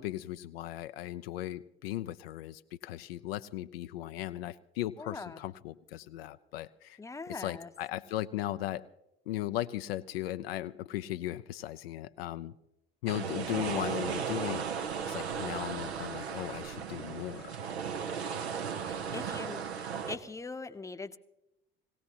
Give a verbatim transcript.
Biggest reasons why I I enjoy being with her is because she lets me be who I am, and I feel personally Yeah. comfortable because of that, but it's like, I Yes. I feel like now that you know, like you said too, and I appreciate you emphasizing it, um, you know, d doing what I enjoy doing is, like, now I'm like I'm like, "Oh, I should do more." Like If you if you needed